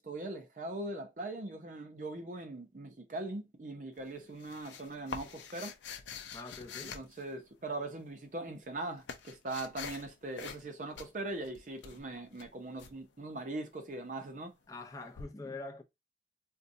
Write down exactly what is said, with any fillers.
estoy alejado de la playa. Yo, yo vivo en Mexicali y Mexicali es una zona no costera. Ah, sí, sí. Entonces, pero a veces visito Ensenada, que está también, este, esa sí es zona costera y ahí sí, pues me, me como unos, unos mariscos y demás, ¿no? Ajá, justo era